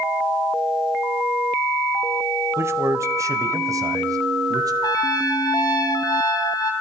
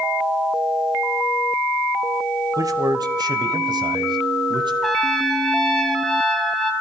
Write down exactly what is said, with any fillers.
Which words should be emphasized? Which